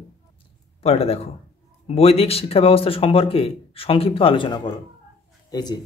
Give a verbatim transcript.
পরেরটা দেখো, বৈদিক শিক্ষা ব্যবস্থা সম্পর্কে সংক্ষিপ্ত আলোচনা করো। এই যে